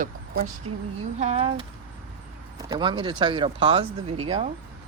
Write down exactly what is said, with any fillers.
The question you have, they want me to tell you to pause the video